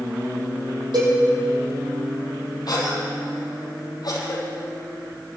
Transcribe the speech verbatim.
(no speech)